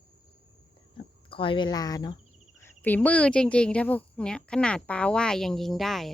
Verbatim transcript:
คอยเวลาเนาะฝีมือจริงๆถ้าพวกเนี้ยขนาดปลาว่ายยังยิงได้